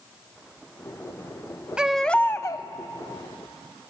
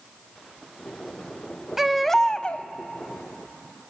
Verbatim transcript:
(no speech)